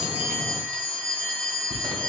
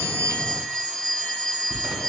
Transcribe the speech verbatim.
(no speech)